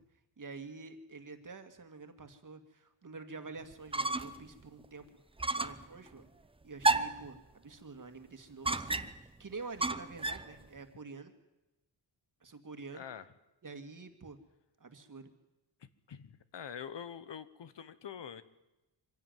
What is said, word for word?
E aí ele até, se não me engano, passou o número de avaliações do One Piece por um tempo na Crunchyroll. E eu achei, pô, absurdo um anime desse novo assim. Que nem o anime, na verdade, né? É coreano. É sul-coreano. Ah. E aí, pô, absurdo. É, eu, eu, eu curto muito